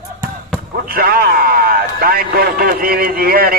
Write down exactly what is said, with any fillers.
Good shot. Nine goes to C V C.